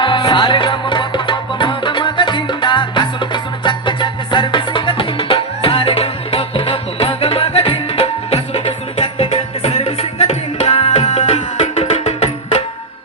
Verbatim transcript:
(no speech)